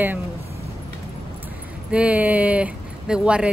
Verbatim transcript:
de, de guarrería.